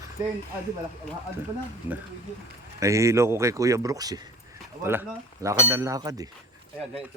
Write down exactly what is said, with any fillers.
Ten, ah, di ba? Ano ba na? Nahihilo ko kay Kuya Brooks eh. Wala, lakad ng lakad eh. Ayan, ganito.